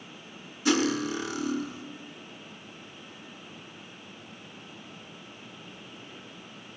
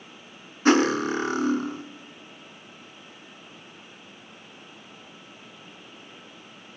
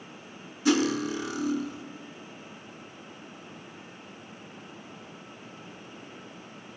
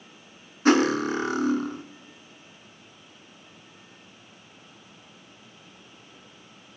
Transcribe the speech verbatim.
(no speech)